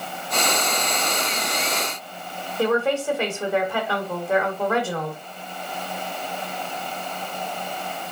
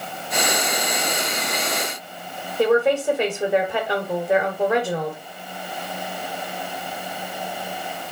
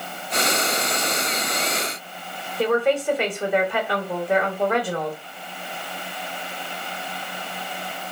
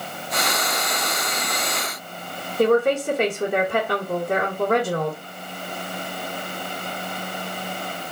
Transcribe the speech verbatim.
They were face to face with their pet uncle, their Uncle Reginald.